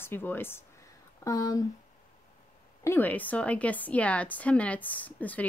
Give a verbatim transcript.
raspy voice. Um, anyway, so I guess, yeah, it's ten minutes, this video.